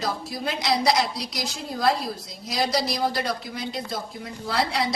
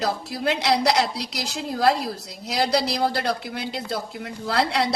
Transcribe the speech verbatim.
document and the application you are using. Here the name of the document is document one and the